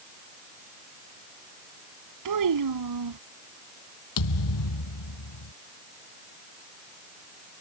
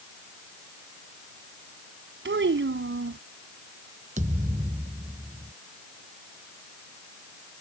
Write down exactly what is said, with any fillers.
Buyur.